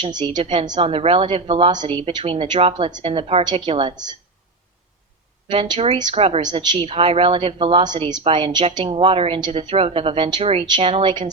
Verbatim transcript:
efficiency depends on the relative velocity between the droplets and the particulates. Venturi scrubbers achieve high relative velocities by injecting water into the throat of a Venturi channel. A